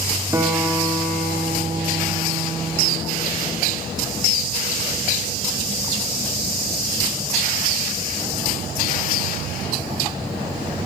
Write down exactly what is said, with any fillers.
(no speech)